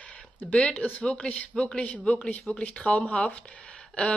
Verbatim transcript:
Das Bild ist wirklich, wirklich, wirklich, wirklich traumhaft.